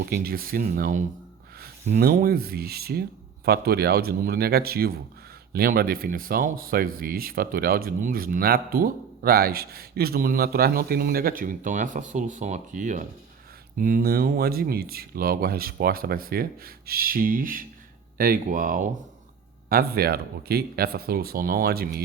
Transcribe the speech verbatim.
Quem disse não. Não existe fatorial de número negativo. Lembra a definição? Só existe fatorial de números naturais. E os números naturais não têm número negativo. Então, essa solução aqui, ó, não admite. Logo, a resposta vai ser x é igual a zero, ok? Essa solução não admite.